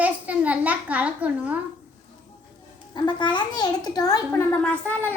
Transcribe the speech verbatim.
Paste நல்லா கலக்கணும். நம்ம கலந்து எடுத்துட்டோம். இப்போ நம்ம மசாலா